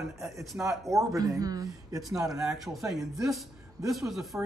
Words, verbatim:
It's not orbiting. Mm-hmm. It's not an actual thing. And this this was the first